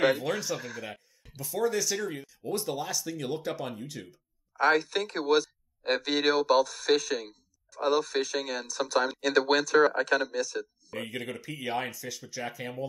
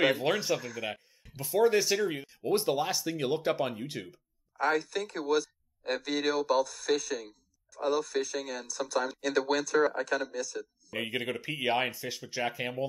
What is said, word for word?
We've learned something today. Before this interview, what was the last thing you looked up on YouTube? I think it was a video about fishing. I love fishing, and sometimes in the winter, I kind of miss it. Are you going to go to P E I and fish with Jack Campbell?